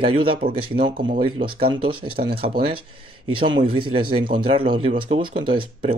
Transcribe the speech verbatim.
ayuda porque si no, como veis, los cantos están en japonés y son muy difíciles de encontrar los libros que busco, entonces pregunto